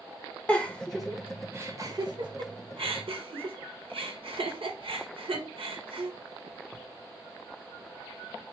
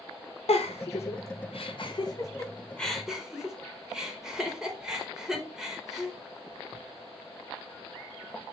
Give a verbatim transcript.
(no speech)